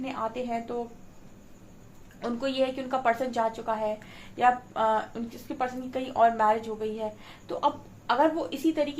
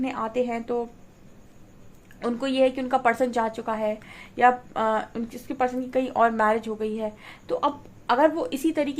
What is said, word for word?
में आते हैं तो उनको ये है कि उनका पर्सन जा चुका है या उसकी पर्सन की कहीं और मैरिज हो गई है, तो अब अगर वो इसी तरीके